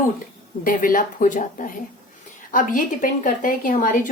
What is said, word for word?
Develop हो जाता है। अब ये डिपेंड करता है कि हमारे जो